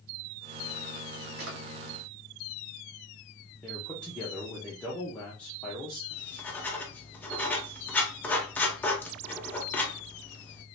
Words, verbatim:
They are put together with a double lap spiral spin.